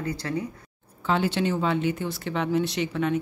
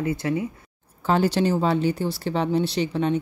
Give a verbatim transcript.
काली चने काले चने उबाल लिए थे। उसके बाद मैंने शेक बनाने